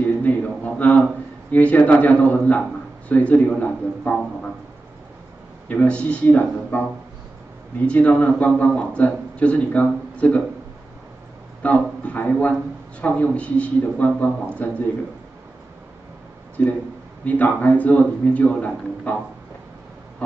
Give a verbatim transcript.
些内容哦。那因为现在大家都很懒嘛，所以这里有懒人包，好吗？有没有西西懒人包？你一进到那个官方网站，就是你刚这个到台湾创用西西的官方网站这个，这类你打开之后，里面就有懒人包。